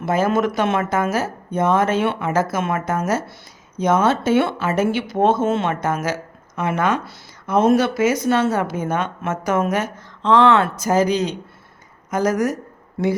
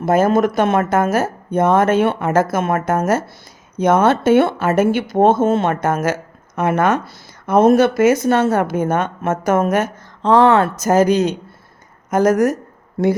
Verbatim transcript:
பயமுறுத்த மாட்டாங்க, யாரையும் அடக்க மாட்டாங்க, யார்கிட்டையும் அடங்கி போகவும் மாட்டாங்க. ஆனால் அவங்க பேசுனாங்க அப்படின்னா மற்றவங்க ஆ சரி அல்லது மிக